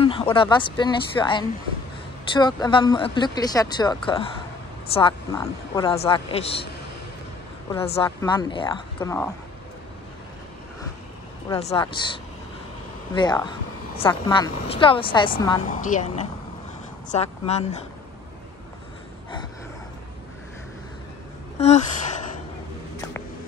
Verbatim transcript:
Oder was bin ich für ein Türk, äh, glücklicher Türke, sagt man. Oder sag ich. Oder sagt man eher, genau. Oder sagt wer? Sagt man. Ich glaube, es heißt Mann, die eine. Sagt man. Ach.